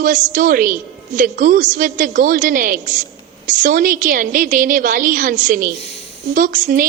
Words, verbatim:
A story, The Goose with the Golden Eggs. सोने के अंडे देने वाली हंसिनी. Book's name